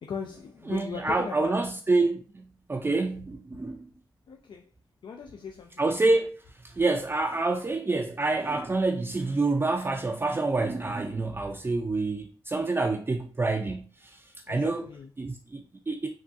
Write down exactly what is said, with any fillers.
because we Mm, were I, talking I will not about. say, okay. Okay, you wanted to say I something. will say yes. I I will say yes. I acknowledge. You see, the Yoruba fashion, fashion wise, uh, you know, I will say we something that we take pride in. I know Exactly. it's, it, it,